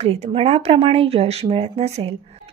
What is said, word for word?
नोकरीत मनाप्रमाणे यश मिळत नसेल